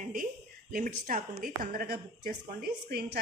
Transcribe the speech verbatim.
అండి limit stock ఉంది, తొందరగా బుక్ చేసుకోండి. స్క్రీన్